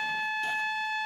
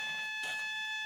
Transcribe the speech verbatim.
(no speech)